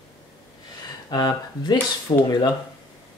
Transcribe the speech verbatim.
Uh, this formula